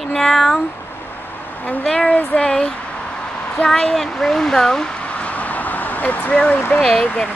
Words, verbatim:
now, and there is a giant rainbow. It's really big and